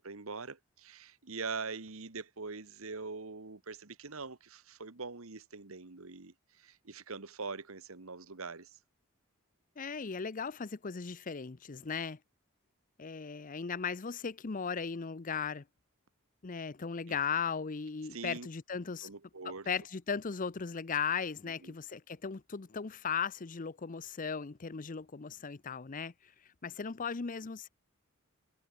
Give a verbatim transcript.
pra ir embora. E aí depois eu percebi que não, que foi bom ir estendendo e e ficando fora e conhecendo novos lugares. É, e é legal fazer coisas diferentes, né. Eh, ainda mais você que mora aí num lugar, né, tão legal e e Sim, perto de tô tantos no p p Porto. perto de tantos outros legais, né, que Uhum. você que é tão tudo tão fácil de locomoção, em termos de locomoção e tal, né. Mas você não pode mesmo